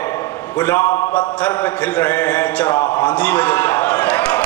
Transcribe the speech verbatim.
गुलाब पत्थर पे खिल रहे हैं, चरा आंधी में जल रहा है।